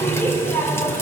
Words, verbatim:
(no speech)